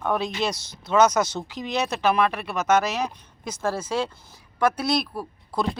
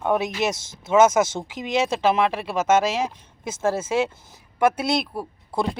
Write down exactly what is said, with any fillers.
और ये थोड़ा सा सूखी भी है। तो टमाटर के बता रहे हैं किस तरह से पतली खुरपी